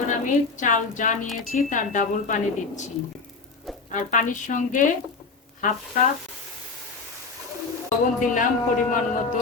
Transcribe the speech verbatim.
আমি চাল যা নিয়েছি তার ডাবল পানি দিচ্ছি, আর পানির সঙ্গে হাফ কাপ লবণ দিলাম পরিমাণ মতো।